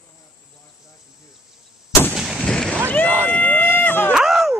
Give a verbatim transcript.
I don't have to watch it, I can do it.